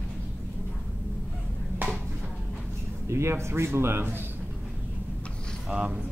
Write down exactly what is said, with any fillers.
If you have three balloons, um,